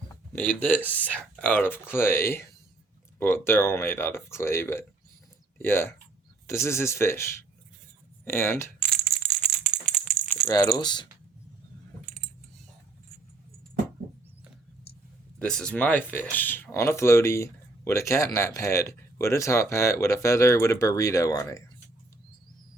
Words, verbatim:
made this out of clay. Well, they're all made out of clay, but yeah, this is his fish. And it rattles. This is my fish on a floaty with a catnap head, with a top hat, with a feather, with a burrito on it.